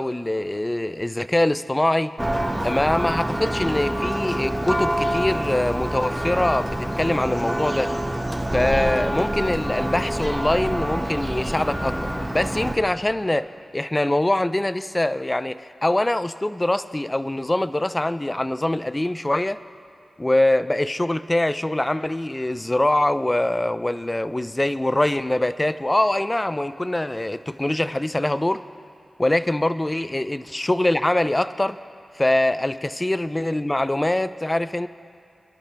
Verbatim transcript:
الذكاء الاصطناعي ما ما اعتقدش ان في كتب كتير متوفره بتتكلم عن الموضوع ده، فممكن البحث اونلاين ممكن يساعدك اكتر. بس يمكن عشان احنا الموضوع عندنا لسه يعني، او انا اسلوب دراستي او نظام الدراسه عندي عن النظام القديم شويه، وبقى الشغل بتاعي شغل عملي، الزراعه وازاي والري النباتات، واه اي نعم وان كنا التكنولوجيا الحديثه لها دور، ولكن برضو ايه الشغل العملي اكتر، فالكثير من المعلومات عارف انت